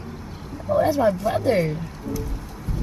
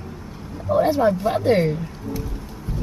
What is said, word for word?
Oh, that's my brother.